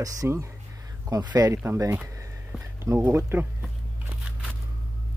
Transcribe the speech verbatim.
Assim, confere também no outro.